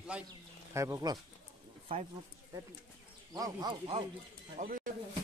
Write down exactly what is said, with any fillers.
Like five o'clock. Five o'clock. How? How? How?